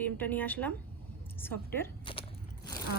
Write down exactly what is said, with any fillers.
ক্রিমটা নিয়ে আসলাম সফটের।